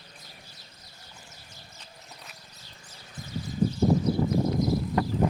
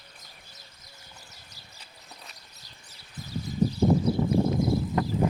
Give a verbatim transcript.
(no speech)